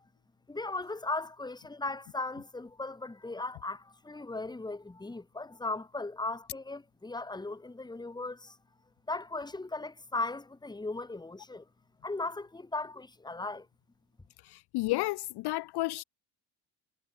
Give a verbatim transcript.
They always ask questions that sound simple, but they are actually very, very deep. For example, asking if we are alone in the universe. That question connects science with the human emotion, and NASA keep that question alive. Yes, that question